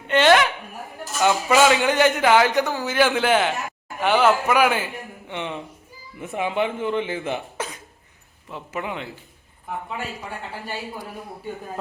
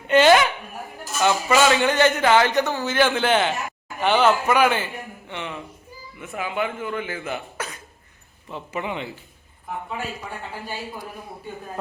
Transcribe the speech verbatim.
ഏ അപ്പഴാണ് നിങ്ങള് വിചാരിച്ചു രാവിലത്തെ പൂരിയാന്നല്ലേ? അത് അപ്പഴാണ്. ആ ഇന്ന് സാമ്പാറും ചോറും അല്ലേ? ഇതാ പപ്പടാണ്.